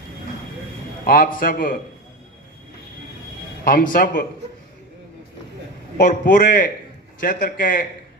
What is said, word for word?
आप सब, हम सब और पूरे क्षेत्र के